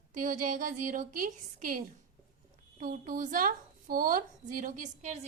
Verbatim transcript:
तो ये हो जाएगा जीरो की स्क्वायर, टू टू ज़ा फोर, जीरो की स्क्वायर